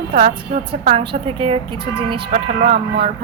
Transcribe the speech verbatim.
তো আজকে হচ্ছে পাংশা থেকে কিছু জিনিস পাঠালো আম্মু আর